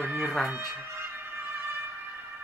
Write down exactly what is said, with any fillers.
mi rancho.